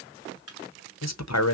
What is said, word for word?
This papyrus